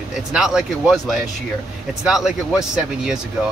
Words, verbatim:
It's not like it was last year. It's not like it was seven years ago.